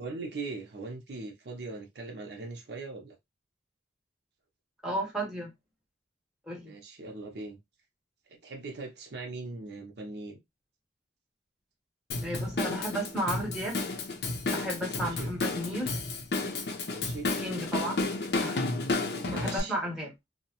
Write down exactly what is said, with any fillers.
باقول لِك إيه، هو أنتِ فاضية نتكلم عن الأغاني شوية والّا؟ آه فاضية، قُل لي. ماشي يالّا بينا. تحبي طيب تسمعي مين مغنيين؟ آآ بُص أنا باحب أسمع عمرو دياب، باحب أسمع ماشي، محمد منير، ماشي، كينج طبعًا، وباحب ماشي. أسمع أنغام.